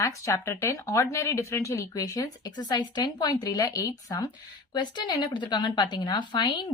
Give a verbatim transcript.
Max Chapter ten Ordinary Differential Equations Exercise ten point three ல eighth sum. Question என்ன கொடுத்திருக்காங்கன்னு பாத்தீங்கன்னா find